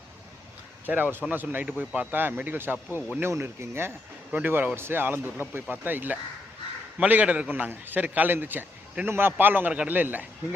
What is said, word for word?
சரி அவர் சொன்ன சொல்லி நைட்டு போய் பார்த்தா மெடிக்கல் ஷாப்பு ஒன்றே ஒன்று இருக்குங்க, டுவெண்ட்டி ஃபோர் ஹவர்ஸு. ஆலந்தூரில் போய் பார்த்தா இல்லை, மளிகை கடை இருக்குன்னாங்க. சரி காலையில் இருந்துச்சேன், ரெண்டு மூணு பால் வாங்குற கடையில் இல்லை.